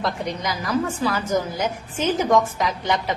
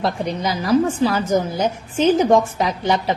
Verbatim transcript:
பாக்குறீங்களா நம்ம ஸ்மார்ட் ஜோன்ல சீல்டு பாக்ஸ் பேக் லேப்டாப்